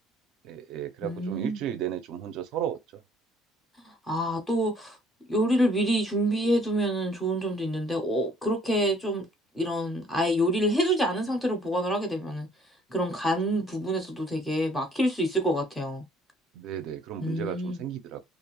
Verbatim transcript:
예예. 그래 갖고 좀 일 음. 주일 내내 좀 혼자 서러웠죠. 아 또 요리를 미리 준비해 두면은 좋은 점도 있는데 어 그렇게 좀 이런 아예 요리를 해 두지 않은 상태로 보관을 하게 되면은 그런 간 부분에서도 되게 막힐 수 있을 것 같아요. 네네. 그런 문제가 좀 음. 생기더라고요.